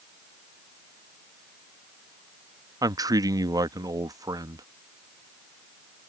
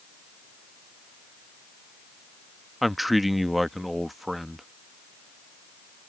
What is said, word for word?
I'm treating you like an old friend.